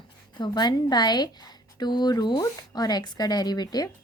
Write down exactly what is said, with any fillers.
तो one by two root और x का डेरिवेटिव